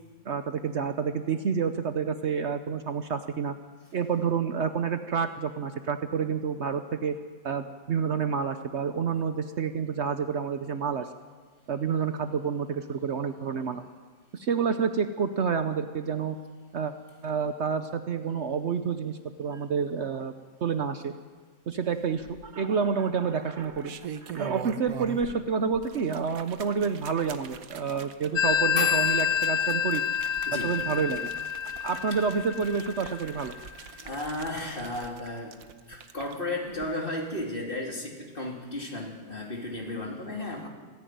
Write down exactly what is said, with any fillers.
আহ, তাদেরকে যা তাদেরকে দেখি যে হচ্ছে তাদের কাছে আহ, কোনো সমস্যা আছে কিনা। এরপর ধরুন আহ, কোনো একটা ট্রাক যখন আসে, ট্রাকে করে কিন্তু ভারত থেকে আহ, বিভিন্ন ধরনের মাল আসে, বা অন্যান্য দেশ থেকে কিন্তু জাহাজে করে আমাদের দেশে মাল আসে, আহ, বিভিন্ন ধরনের খাদ্যপণ্য থেকে শুরু করে অনেক ধরনের মাল। তো সেগুলো আসলে চেক করতে হয় আমাদেরকে, যেন আহ, আহ, তার সাথে কোনো অবৈধ জিনিসপত্র আমাদের আহ, চলে না আসে। তো সেটা একটা ইস্যু, এগুলো মোটামুটি আমরা দেখাশোনা করি। সেই কি আহ, বলবো অফিসের বন্ধু। পরিবেশ সত্যি কথা বলতে কি আহ, মোটামুটি বেশ ভালোই আমাদের, আহ, যেহেতু সহকর্মী সবাই মিলে একসাথে কাজ কাম করি, তাতে বেশ ভালোই লাগে। আপনাদের অফিসের পরিবেশও তো আশা করি ভালো। কর্পোরেট জবে হয় কি যে there is a secret competition uh, between everyone, তবে হ্যাঁ